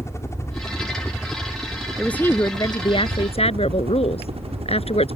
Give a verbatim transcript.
It was he who invented the athlete's admirable rules, afterwards